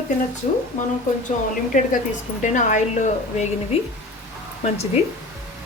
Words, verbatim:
తినచ్చు, మనం కొంచెం లిమిటెడ్గా తీసుకుంటేనే ఆయిల్ వేగినవి మంచిది.